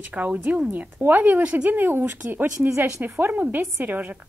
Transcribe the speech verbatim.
а у Дил нет. У Ави лошадиные ушки, очень изящной формы, без сережек.